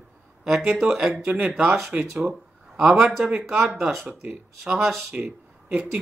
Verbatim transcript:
একে তো একজনের দাস হয়েছ, আবার যাবে কার দাস হতে? সহাস্যে একটি